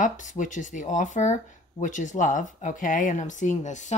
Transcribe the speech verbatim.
Ups, which is the offer, which is love, okay? And I'm seeing the sun.